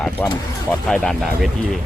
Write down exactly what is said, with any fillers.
ความปลอดภัยด้านหน้าเวที